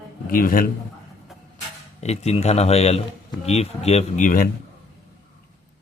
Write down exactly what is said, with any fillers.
Given, এই তিনখানা হয়ে গেল, গিভ, গেভ, গিভেন।